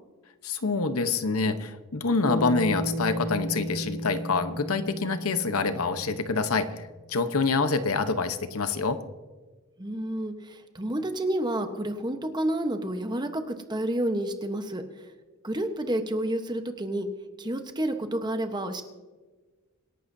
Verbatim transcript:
そうですね。どんな場面や伝え方について知りたいか、具体的なケースがあれば教えてください。状況に合わせてアドバイスできますよ。うーん、友達にはこれ本当かななど柔らかく伝えるようにしてます。グループで共有するときに気をつけることがあれば教